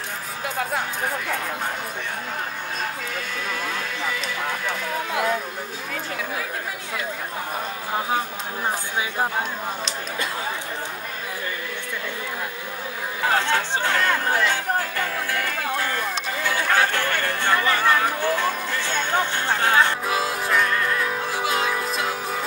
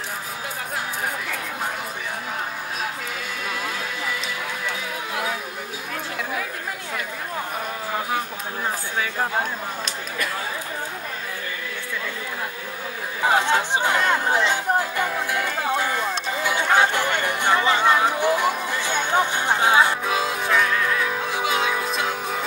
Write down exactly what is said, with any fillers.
Aha, na svega. Jeste velika.